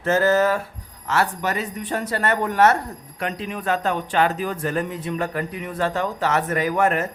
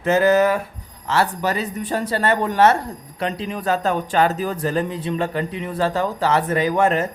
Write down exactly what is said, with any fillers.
तर आज बरेच दिवसांच्या नाही बोलणार, कंटिन्यू जात आहोत. चार दिवस झालं मी जिमला कंटिन्यू जात आहोत. तर आज रविवार